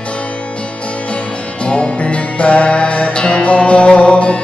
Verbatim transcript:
Won't be back alone.